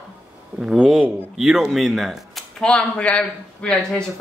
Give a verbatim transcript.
Whoa, you don't mean that. Hold on, we gotta, we gotta taste it.